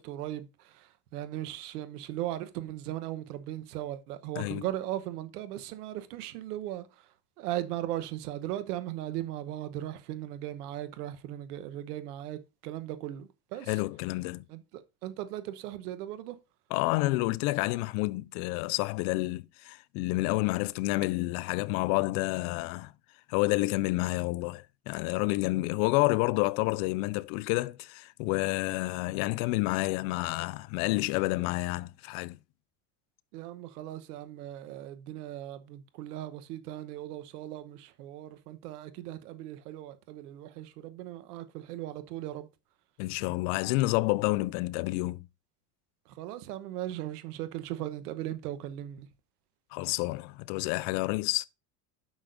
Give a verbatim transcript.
قريب، يعني مش مش اللي هو عرفته من زمان أوي متربيين سوا، لا هو كان ايوه. جاري اه في المنطقة، بس ما عرفتوش اللي هو قاعد معاه اربعة وعشرين ساعة. دلوقتي يا عم احنا قاعدين مع بعض، رايح فين انا جاي معاك، رايح فين انا جاي, جاي معاك، الكلام ده كله حلو بس. الكلام ده. انت انت طلعت بصاحب زي ده برضه؟ اه انا اللي قلت لك عليه محمود، آه، صاحبي ده ال- اللي من اول ما عرفته بنعمل حاجات مع بعض ده، هو ده اللي كمل معايا والله. يعني راجل جنبي، هو جاري برضه يعتبر زي ما انت بتقول كده، ويعني كمل معايا، ما ما قلش ابدا معايا يعني في حاجه. يا عم خلاص يا عم، آه، الدنيا بت- كلها بسيطة يعني، أوضة وصالة مش حوار، فأنت أكيد هتقابل الحلو وهتقابل الوحش، وربنا يوقعك في الحلو على طول يا رب. ان شاء الله عايزين نظبط بقى ونبقى نتقابل يوم. خلاص يا عم ماشي، مفيش مشاكل، شوف هنتقابل امتى وكلمني. خلصانه، هتعوز اي حاجه يا ريس؟